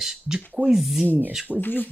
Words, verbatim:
de coisinhas, coisinhas